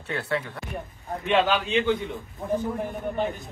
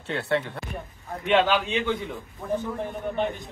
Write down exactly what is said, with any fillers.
ঠিক আছে, thank you. Riyad আর ইয়ে কইছিল